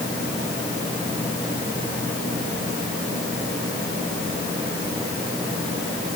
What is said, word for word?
(no speech)